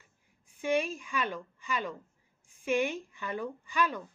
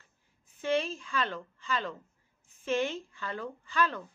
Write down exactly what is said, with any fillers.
Say hello, hello. Say hello, hello.